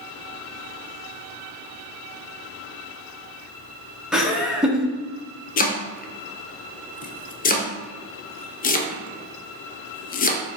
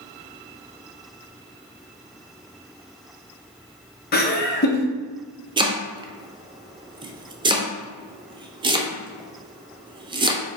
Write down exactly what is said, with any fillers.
(no speech)